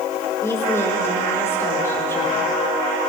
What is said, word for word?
easily and astonishing.